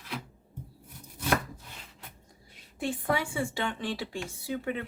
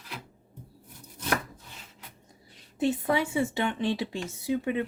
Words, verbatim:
These slices don't need to be super duper